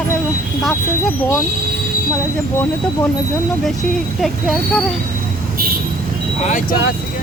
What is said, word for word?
ভাবছে যে বোন মানে যে বোনে তো বোনের জন্য বেশি টেক কেয়ার করে।